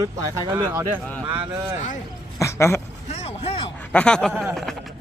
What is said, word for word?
ต่อยใครก็เลือกเอาเด้อมาเลยห้าวห้าว